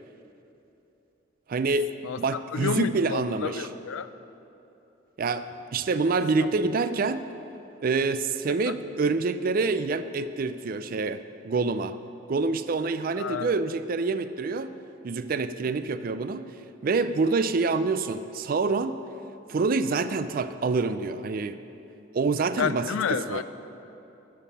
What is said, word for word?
Hani Aa, sen bak ölüyor yüzük muydun bile lan anlamış. hatırlamıyorum ya. Ya işte bunlar birlikte giderken e, Semih Aha. örümceklere yem ettirtiyor şeye Gollum'a. Gollum işte ona ihanet ediyor, Ha. örümceklere yem ettiriyor. Yüzükten etkilenip yapıyor bunu. Ve burada şeyi anlıyorsun. Sauron Frodo'yu zaten tak alırım diyor. Hani o zaten Ha, değil basit mi? kısmı.